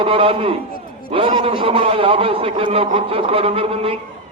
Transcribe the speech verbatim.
ఏడు నిమిషముల యాభై సెకండ్లో పూర్తి చేసుకోవడం జరిగింది.